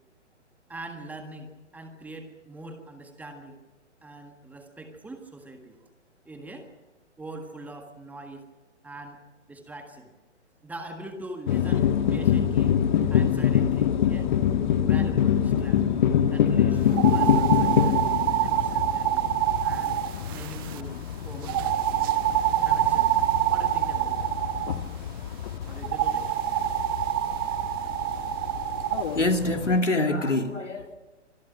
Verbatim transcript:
and learning and create more understanding and respectful society in a world full of noise and distraction. The ability to listen patiently and silently is a valuable strength that leads to personal success, emotional health, and meaningful human connections. What do you think about that? What do you think about Yes, definitely I agree.